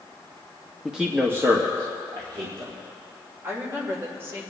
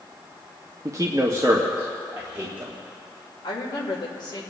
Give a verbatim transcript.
We keep no servants. I hate them. I remember that the same